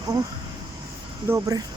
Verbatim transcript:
О, добре.